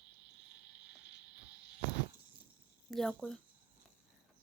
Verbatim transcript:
Дякую.